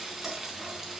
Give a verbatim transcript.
(no speech)